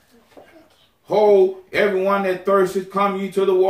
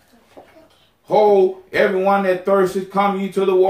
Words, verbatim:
Hold everyone that thirsteth, come ye to the water.